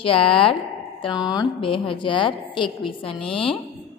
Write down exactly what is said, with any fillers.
ચાર ત્રણ બે હજાર એકવીસ અને